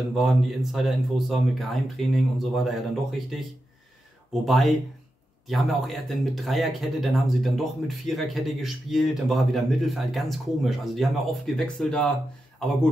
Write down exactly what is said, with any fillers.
Dann waren die Insider-Infos da mit Geheimtraining und so weiter ja dann doch richtig. Wobei, die haben ja auch eher dann mit Dreierkette, dann haben sie dann doch mit Viererkette gespielt, dann war wieder Mittelfeld, ganz komisch. Also die haben ja oft gewechselt da, aber gut.